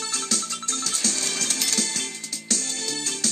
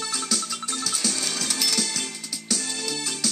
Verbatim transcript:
(no speech)